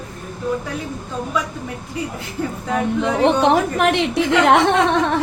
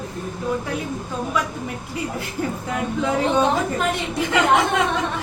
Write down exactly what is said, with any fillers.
Totally ತೊಂಬತ್ತು ಮೆಟ್ಲು ಇದೆ. ಕೌಂಟ್ ಮಾಡಿ ಇಟ್ಟಿದ್ದೀರಾ?